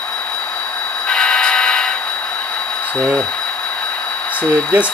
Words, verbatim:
So, so it gets